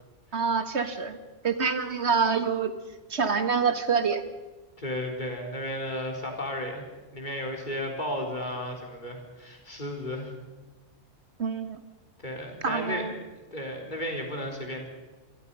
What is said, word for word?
啊，确实得待在那个有铁栏杆的车里。对对对，那边的 safari 里面有一些豹子啊什么的，狮子。嗯，对，但是那大概。对那边也不能随便